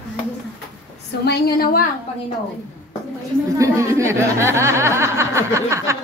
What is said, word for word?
Sumainyo nawa ang Panginoon.